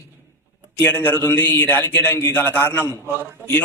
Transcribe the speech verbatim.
తీయడం జరుగుతుంది. ఈ ర్యాలీ తీయడానికి గల కారణం ఈ